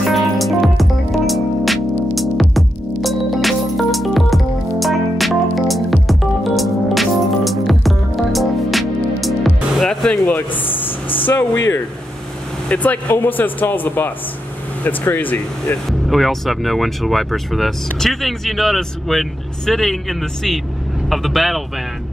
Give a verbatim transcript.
That thing looks so weird. It's like almost as tall as the bus. It's crazy. It, we also have no windshield wipers for this. Two things you notice when sitting in the seat of the battle van.